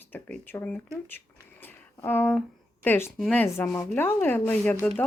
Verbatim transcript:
Ось такий чорний ключик. Теж не замовляли, але я додала.